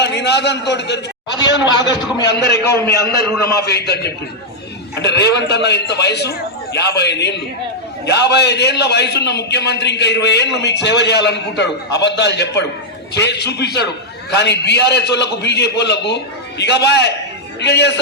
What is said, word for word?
నినాదంతో పదిహేను ఆగస్టుకు మీ అందరి అకౌంట్ మీ అందరి రుణమాఫీ అవుతుందని చెప్పింది. అంటే రేవంత్ అన్న ఎంత వయసు? యాభై ఐదేళ్లు. యాభై ఐదేళ్ల వయసున్న ముఖ్యమంత్రి ఇంకా ఇరవై ఏళ్ళు మీకు సేవ చేయాలనుకుంటాడు. అబద్ధాలు చెప్పడు, చేసి చూపిస్తాడు. కానీ బీఆర్ఎస్ వాళ్ళకు బీజేపీ వాళ్ళకు ఇక బాయ్ ఇక చేస్తాడు.